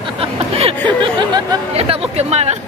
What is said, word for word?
Ya estamos quemadas.